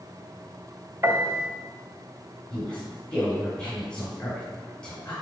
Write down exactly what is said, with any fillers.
You must feel your penance on earth till I